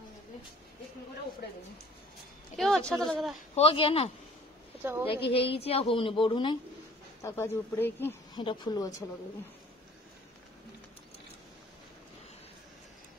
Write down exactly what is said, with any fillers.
क्यों अच्छा तो लग रहा है। हो गया ना अच्छा हो गया होने बढ़ू ना आज उपड़े की फुल अच्छा लगे